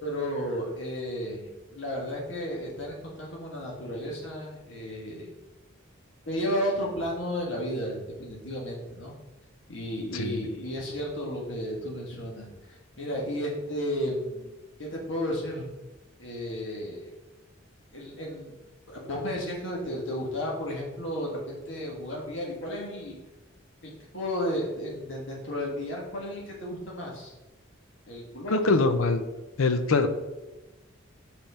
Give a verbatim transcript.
Pero eh, la verdad es que estar en contacto con la naturaleza eh, te lleva a otro plano de la vida, definitivamente, ¿no? Y, sí. y, y es cierto lo que tú mencionas. Mira, y este, ¿qué te puedo decir? Eh, el, el, vos me decías que te, te gustaba, por ejemplo, de repente jugar billar. ¿Y cuál es el, el tipo de, de, de, dentro del billar, cuál es el que te gusta más? ¿El color? Creo que el normal, el claro.